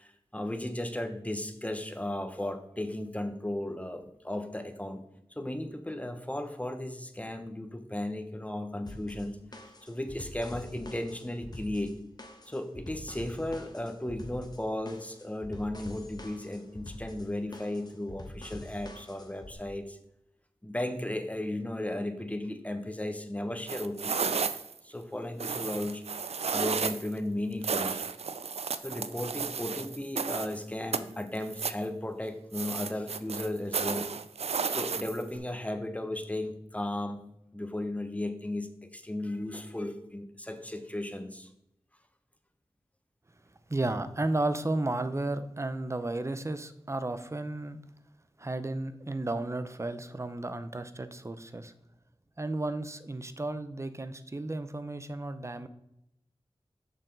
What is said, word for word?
uh, which is just a discuss uh, for taking control uh, of the account. So many people uh, fall for this scam due to panic, you know, or confusions. So which scammers intentionally create. So it is safer uh, to ignore calls uh, demanding O T Ps and instant verify through official apps or websites. Bank, re- uh, you know, uh, repeatedly emphasize never share O T P. So following this rules, uh, you can prevent many frauds. So reporting O T P uh, scam attempts help protect, you know, other users as well. So developing a habit of staying calm before, you know, reacting is extremely useful in such situations. Yeah, and also malware and the viruses are often hidden in download files from the untrusted sources. And once installed, they can steal the information or damage